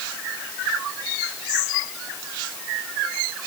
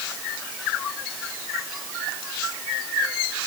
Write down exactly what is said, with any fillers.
(no speech)